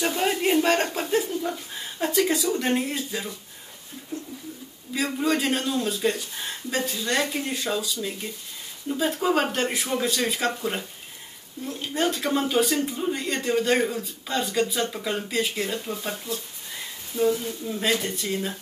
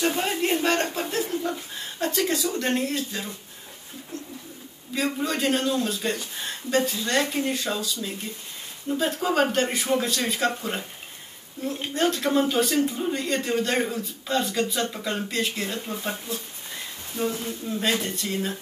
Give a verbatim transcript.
بعدين ما رقبتش أتسك سوداني يزدروا بيوجينا نومس جاز بتراكني شاوس ميجي nu bet ko var darīt šogad sevišķi apkura. Vēl tā kā man to simtu lūdu ieteva pāris gadus atpakaļ un piešķīra to par to no medicīna.